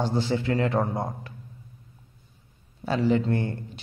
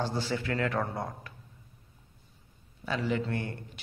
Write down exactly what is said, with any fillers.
as the safety net or not. And let me